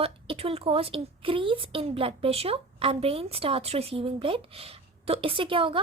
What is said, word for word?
it will cause increase in blood pressure and brain starts receiving blood. तो इससे क्या होगा,